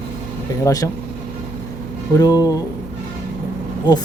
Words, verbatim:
കഴിഞ്ഞ പ്രാവശ്യം ഒരു ഓഫ്